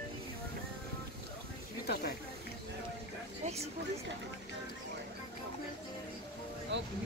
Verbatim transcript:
Wie dat, hè? Lexie, wat is dat? Oh.